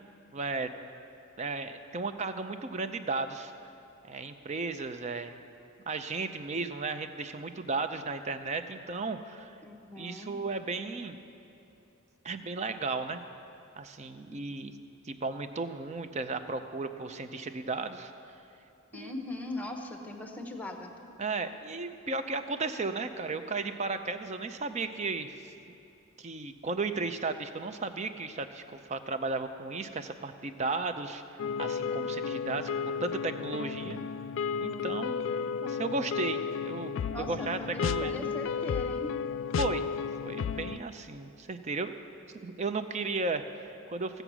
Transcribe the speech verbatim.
é, é, tem uma carga muito grande de dados. É, empresas, é, a gente mesmo, né? A gente deixa muito dados na internet, então Uhum. isso é bem, é bem legal, né? Assim, e tipo, aumentou muito a procura por cientista de dados. Uhum. Nossa, tem bastante vaga. É, e pior que aconteceu, né, cara? Eu caí de paraquedas, eu nem sabia que, que quando eu entrei em estatística, eu não sabia que o estatístico fa- trabalhava com isso, com essa parte de dados, assim como cientista de dados, com tanta tecnologia. Então, assim, eu gostei. Eu, eu Nossa, gostava da escolha tecnologia. certeira, hein? Foi, foi bem assim, certeiro. Eu, eu não queria, quando eu